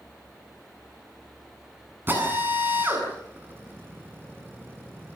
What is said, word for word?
(no speech)